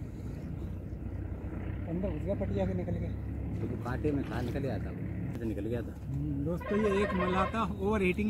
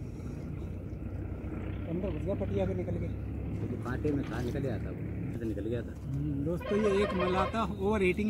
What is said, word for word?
अंदर घुस गया पटिया के निकल गया, कांटे में खा निकल गया था, निकल गया था। दोस्तों ये एक मल्लाह था ओवर हीटिंग